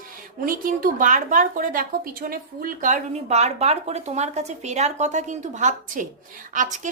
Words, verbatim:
উনি কিন্তু বারবার করে দেখো পিছনে ফুল কার্ড, উনি বারবার করে তোমার কাছে ফেরার কথা কিন্তু ভাবছে। আজকে